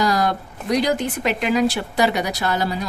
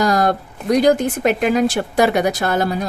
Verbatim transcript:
video తీసి పెట్టండి అని చెప్తారు కదా చాలా మంది